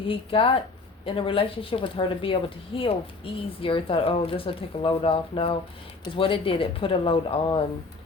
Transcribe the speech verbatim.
he got in a relationship with her to be able to heal easier. He thought, oh, this will take a load off. No, it's what it did. It put a load on.